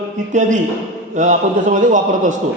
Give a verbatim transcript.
इत्यादी आपण त्याच्यामध्ये वापरत असतो.